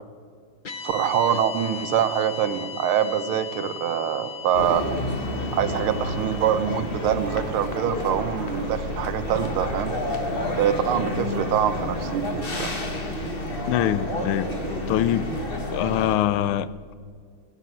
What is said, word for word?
فرحانة، امم بس أعمل حاجة تانية، قاعد بذاكر آه، ف عايز حاجة تدخلني جوه المود بتاع المذاكرة وكده، فأقوم داخل حاجة تالتة، فاهم؟ آه، طبعا بتفرق طبعا في نفسيتي. ايوه ايوه. طيب، آه